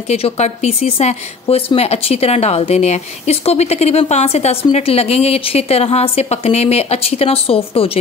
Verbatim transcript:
के जो cut pieces हैं वो इसमें अच्छी तरह डाल देने हैं। इसको भी तकरीबन पाँच से दस मिनट लगेंगे ये अच्छी तरह से पकने में, अच्छी तरह सॉफ्ट हो जाए।